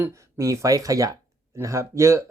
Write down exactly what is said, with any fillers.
มีไฟขยะนะครับเยอะ